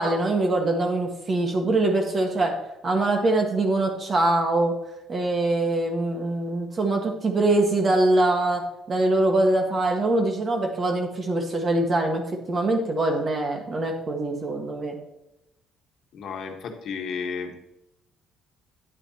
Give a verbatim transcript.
no? Io mi ricordo andavo in ufficio, pure le persone, cioè, a malapena ti dicono ciao, ehm, insomma, tutti presi dalla- dalle loro cose da fare. Cioè, uno dice no perché vado in ufficio per socializzare, ma effettivamente poi non è, non è così, secondo me. No, infatti